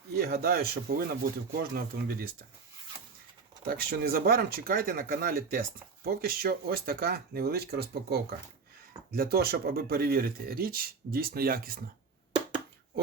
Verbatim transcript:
І гадаю, що повинна бути в кожного автомобіліста. Так що незабаром чекайте на каналі тест. Поки що ось така невеличка розпаковка. Для того, щоб аби перевірити, річ дійсно якісна.